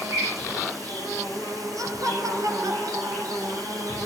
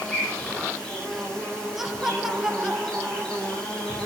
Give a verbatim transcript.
(no speech)